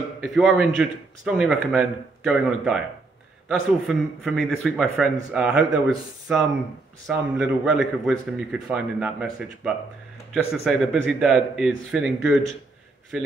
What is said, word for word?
If you are injured, strongly recommend going on a diet. That's all from, from me this week, my friends. Uh, I hope there was some, some little relic of wisdom you could find in that message. But just to say, the busy dad is feeling good,